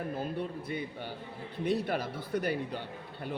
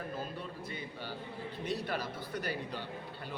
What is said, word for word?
নন্দর যে নেই তারা বুঝতে দেয়নি তা খেলোয়াড়